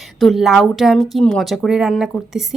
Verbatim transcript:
তো লাউটা আমি কি মজা করে রান্না করতেছি।